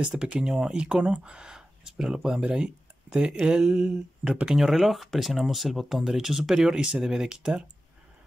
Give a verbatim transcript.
este pequeño icono, espero lo puedan ver ahí, de el pequeño reloj. Presionamos el botón derecho superior y se debe de quitar.